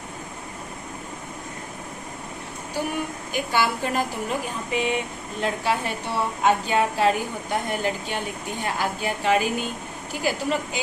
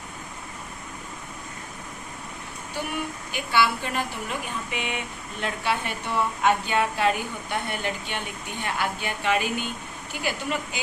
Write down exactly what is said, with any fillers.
तुम एक काम करना, तुम लोग यहाँ पे लड़का है तो आज्ञाकारी होता है, लड़कियाँ लिखती हैं आज्ञाकारिणी, ठीक है। तुम लोग